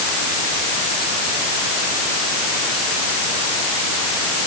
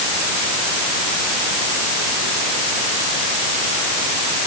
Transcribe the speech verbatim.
(no speech)